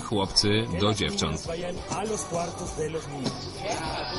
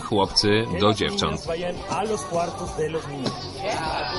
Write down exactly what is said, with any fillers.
chłopcy do dziewcząt.